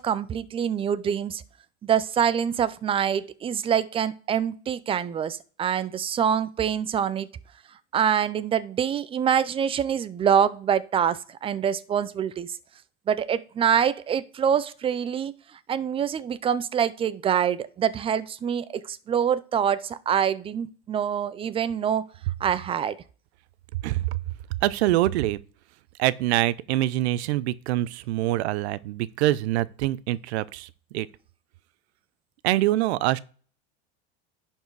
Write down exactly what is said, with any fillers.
completely new dreams. The silence of night is like an empty canvas, and the song paints on it. And in the day, imagination is blocked by tasks and responsibilities. But at night, it flows freely, and music becomes like a guide that helps me explore thoughts I didn't know even know I had. Absolutely. At night, imagination becomes more alive because nothing interrupts it. And you know, a